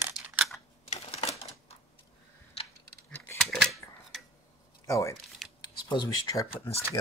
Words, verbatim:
Okay. Oh wait, suppose we should try putting this together.